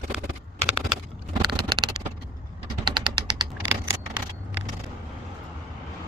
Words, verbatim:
(no speech)